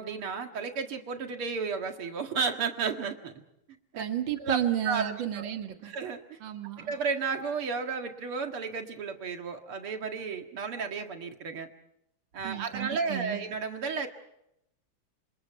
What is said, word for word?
அப்படின்னா, தொலைக்காட்சிய போட்டுட்டுட்டே யோகா செய்வோம். கண்டிப்பாங்க. அப்பதான் அது ஆரம்பிக்கும். நெறைய நடக்கும். ஆமா. அதுக்கப்புறம் என்ன ஆகும்? யோகா விட்டுருவோம், தொலைக்காட்சிக்குள்ள போயிருவோம். அதே மாரி நானும் நெறைய பண்ணியிருக்கிறேங்க. அ ம். அதனால கண்டிப்பாங்க. என்னோட முதல்